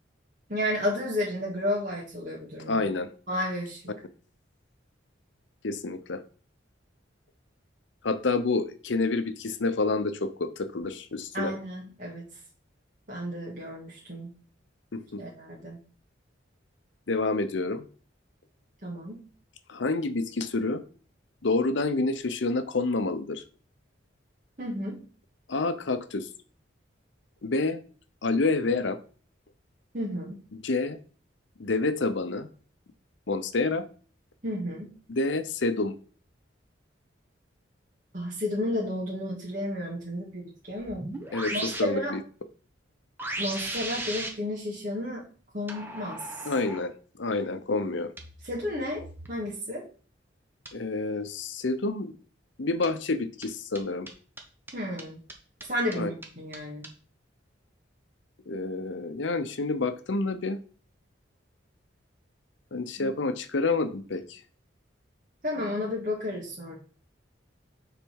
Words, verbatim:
Yani adı üzerinde grow light oluyor bu durumda. Aynen. Mavi ışık. Aynen. Kesinlikle. Hatta bu kenevir bitkisine falan da çok takılır üstüne. Aynen, evet. Ben de görmüştüm şeylerde. Devam ediyorum. Tamam. Hangi bitki türü doğrudan güneş ışığına konmamalıdır? Hı hı. A. Kaktüs. B. Aloe vera. Hı hı. C. Deve tabanı. Monstera. Hı hı. D. Sedum. Ah, sedumun da ne olduğunu hatırlayamıyorum. Tanıdık bir bitki ama. Evet, çok tanıdık bir bitki. Monstera direkt güneş ışığına konmaz. Aynen. Aynen konmuyor. Sedum ne? Hangisi? Ee, sedum bir bahçe bitkisi sanırım. Hmm. Sen de bilmiyorsun yani. Ee, yani şimdi baktım da bir hani şey yapamadım, çıkaramadım pek. Tamam, ona bir bakarız sonra.